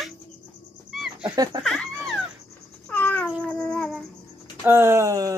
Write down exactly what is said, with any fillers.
uh